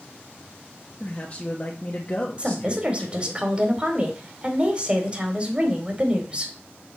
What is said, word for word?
Perhaps you would like me to go. Some visitors have just called in upon me, and they say the town is ringing with the news.